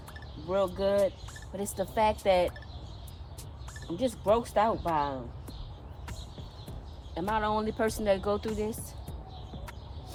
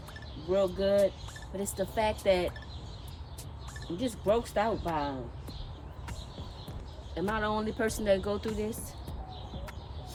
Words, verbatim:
real good, but it's the fact that I'm just grossed out by them. Am I the only person that go through this?